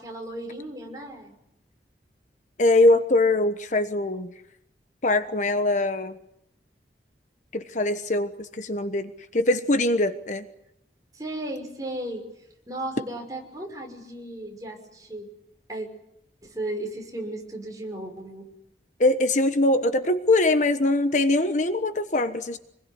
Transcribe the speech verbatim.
Aquela loirinha, né? É, e o ator, o que faz o par com ela, aquele que faleceu, eu esqueci o nome dele, que ele fez Coringa, é. Sei, sei. Nossa, deu até vontade de, de assistir é, essa- esses filmes tudo de novo, viu? E- Esse último eu até procurei, mas não tem nenhum, nenhuma plataforma pra assistir.